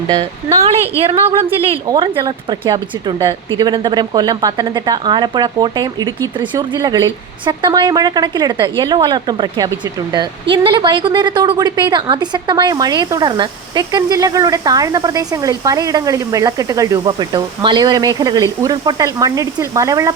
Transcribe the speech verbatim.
നാളെ എറണാകുളം ജില്ലയിൽ orange alert പ്രഖ്യാപിച്ചിട്ടുണ്ട്. തിരുവനന്തപുരം, കൊല്ലം, പത്തനംതിട്ട, ആലപ്പുഴ, കോട്ടയം, ഇടുക്കി, തൃശൂർ ജില്ലകളിൽ ശക്തമായ മഴ കണക്കിലെടുത്ത് യെല്ലോ അലർട്ടും പ്രഖ്യാപിച്ചിട്ടുണ്ട്. ഇന്നലെ വൈകുന്നേരത്തോടുകൂടി പെയ്ത അതിശക്തമായ മഴയെ തുടർന്ന് തെക്കൻ ജില്ലകളുടെ താഴ്ന്ന പ്രദേശങ്ങളിൽ പലയിടങ്ങളിലും വെള്ളക്കെട്ടുകൾ രൂപപ്പെട്ടു. മലയോര മേഖലകളിൽ ഉരുൾപൊട്ടൽ, മണ്ണിടിച്ചിൽ, മലവെള്ള